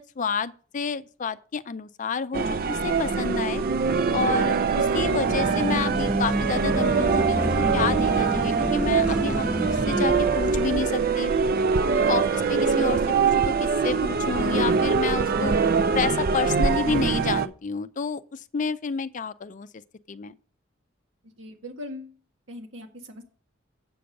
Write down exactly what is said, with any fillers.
स्वाद से स्वाद के अनुसार हो जो उसे पसंद आए और उसी वजह से मैं अभी काफ़ी ज़्यादा कन्फ्यूज़ हूँ कि उसको क्या देना चाहिए क्योंकि मैं अभी हम उससे जाके पूछ भी नहीं सकती। ऑफ़िस में किसी और से पूछूँ तो किससे पूछूँ या फिर मैं उसको वैसा पर्सनली भी नहीं जानती हूँ। तो उसमें फिर मैं क्या करूँ उस स्थिति में? जी, बिल्कुल, कहीं न कहीं आपकी समझ